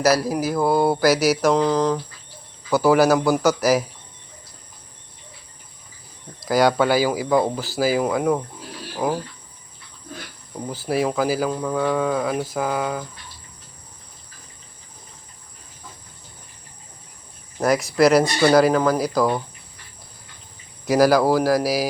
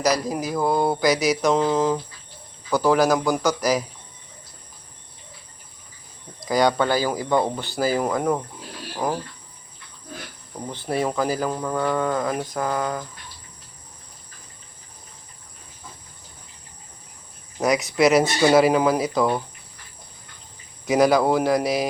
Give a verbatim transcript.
Dahil hindi ho pwede itong putulan ng buntot eh. Kaya pala yung iba ubos na yung ano, oh. Ubos na yung kanilang mga ano sa na-experience ko na rin naman ito. Kinalaunan eh